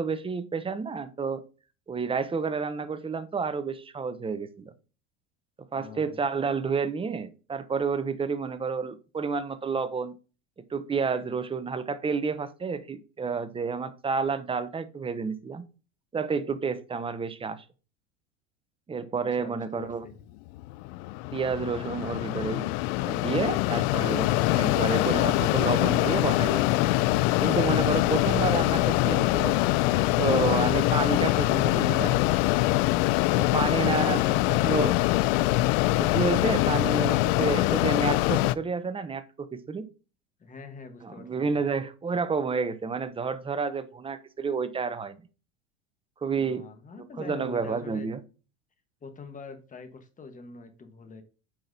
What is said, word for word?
বেশি প্রেশার না তো, ওই রাইস কুকারে রান্না করছিলাম তো আরো বেশি সহজ হয়ে গেছিল। তো ফার্স্টে ও চাল ডাল ধুয়ে নিয়ে তারপরে ওর ভিতরই মনে করো পরিমাণ মতো লবণ, একটু পেঁয়াজ রসুন হালকা তেল দিয়ে ফার্স্টে যে আমার চাল আর ডালটা একটু ভেজে নিছিলাম, যাতে একটু টেস্ট আমার বেশি আসে। এরপরে আচ্ছা মনে বুঝতে করো পারছি। পেঁয়াজ রসুন ওর ভিতরে দিয়ে তারপরে এবারে পরিমাণ মতো লবণ দিয়ে বসাইলাম। কিন্তু মনে করো প্রথমবার রান্না করছি তো আমি পানিটা প্রথমে দিতে পারি নাই। তো পানি না দিলেও তো কি হয়েছে, পানি হচ্ছে ওই যে ন্যাপটো খিচুড়ি আছে না, ন্যাপটো খিচুড়ি হ্যাঁ হ্যাঁ বুঝতে আহ, পারছি। বিভিন্ন জায়গায় ওই রকম হয়ে গেছে, মানে ঝরঝরা যে ভুনা খিচুড়ি ওইটা আর হয়নি। খুবই আহ হ্যাঁ, যাই হোক দুঃখজনক ওইটা ব্যাপার আসলে যদিও। প্রথমবার ট্রাই করছি তো ওই জন্য একটু ভুল